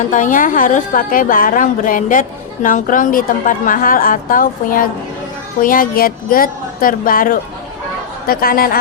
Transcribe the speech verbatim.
Contohnya harus pakai barang branded, nongkrong di tempat mahal, atau punya punya gadget terbaru. Tekanan